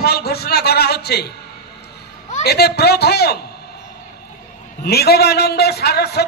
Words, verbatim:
ফল ঘোষণা করা হচ্ছে। এতে প্রথম নিগমানন্দ সারস্বতী